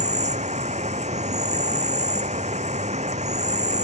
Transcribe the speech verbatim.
(no speech)